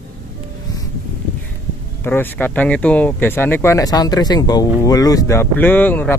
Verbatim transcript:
Terus kadang itu biasanya ku enek santri sing bau welus dablek